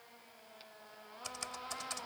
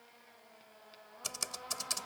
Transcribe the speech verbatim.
(no speech)